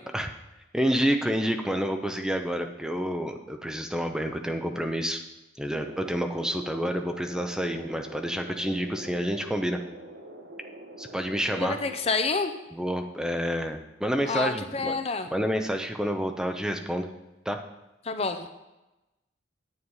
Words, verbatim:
Eu indico, eu indico, mas não vou conseguir agora, porque eu, eu preciso tomar banho, que eu tenho um compromisso. Eu, já- eu tenho uma consulta agora, eu vou precisar sair, mas pode deixar que eu te indico sim, a gente combina. Você pode me Você vai chamar, ter que sair? vou. É, manda Ah, que mensagem, ma- pena. manda mensagem que quando eu voltar eu te respondo, tá? Tá bom.